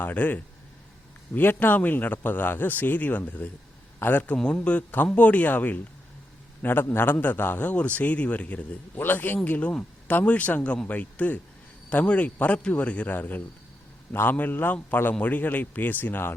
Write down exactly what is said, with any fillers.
நாடு வியட்நாமில் நடப்பதாக செய்தி வந்தது. அதற்கு முன்பு கம்போடியாவில் நட நடந்ததாக ஒரு செய்தி வருகிறது. உலகெங்கிலும் தமிழ் சங்கம் வைத்து தமிழை பரப்பி வருகிறார்கள். நாமெல்லாம் பல மொழிகளை பேசினால்